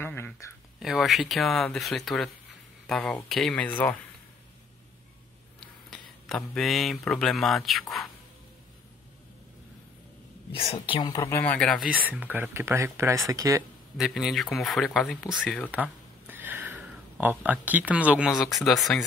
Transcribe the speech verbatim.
Eu achei que a defletora tava ok, mas ó, tá bem problemático. Isso aqui é um problema gravíssimo, cara, porque pra recuperar isso aqui, dependendo de como for, é quase impossível, tá? Ó, aqui temos algumas oxidações